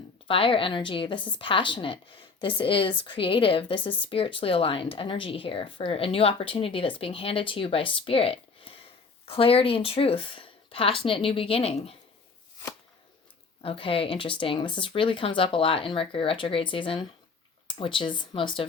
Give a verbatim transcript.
fire energy. This is passionate. This is creative. This is spiritually aligned energy here for a new opportunity that's being handed to you by spirit. Clarity and truth. Passionate new beginning. Okay, interesting. This is really comes up a lot in Mercury retrograde season, which is most of